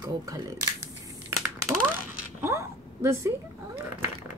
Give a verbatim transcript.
Gold colors. Oh, oh, let's see. Oh.